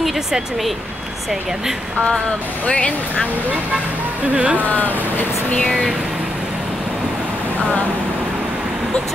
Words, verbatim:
You just said to me, say again. Um, we're in Anggu. Mm-hmm. Um, it's near um,